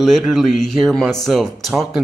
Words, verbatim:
literally hear myself talking